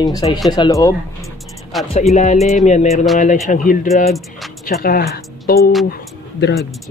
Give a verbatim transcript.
Yung size niya sa loob. At sa ilalim, yan, meron na nga lang siyang heel drag tsaka toe drag.